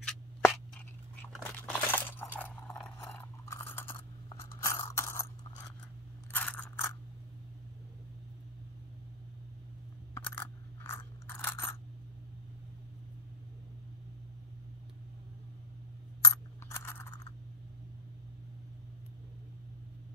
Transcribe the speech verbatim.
(no speech)